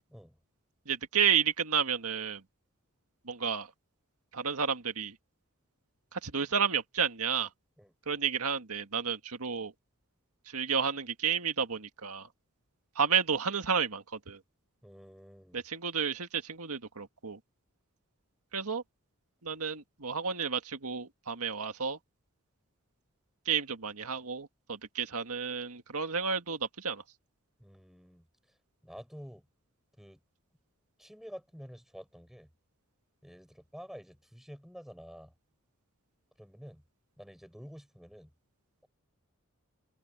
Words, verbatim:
어. 이제 늦게 일이 끝나면은 뭔가 다른 사람들이 같이 놀 사람이 없지 않냐. 응. 그런 얘기를 하는데 나는 주로 즐겨 하는 게 게임이다 보니까 밤에도 하는 사람이 많거든. 음. 내 친구들, 실제 친구들도 그렇고. 그래서 나는 뭐 학원 일 마치고 밤에 와서 게임 좀 많이 하고 더 늦게 자는 그런 생활도 나쁘지 않았어. 음. 나도 그 취미 같은 면에서 좋았던 게 예를 들어 바가 이제 두 시에 끝나잖아. 그러면은 나는 이제 놀고 싶으면은